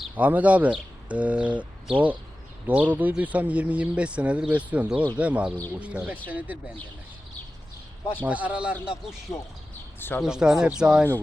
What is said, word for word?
Ahmet abi e, do doğru duyduysam yirmi yirmi beş senedir besliyorsun, doğru değil mi abi bu kuşları? yirmi beş senedir bendeler. Başka Maş... aralarında kuş yok. Kuşların hepsi aynı.